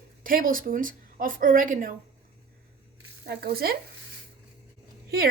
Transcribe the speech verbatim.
tablespoons of oregano. That goes in. Here,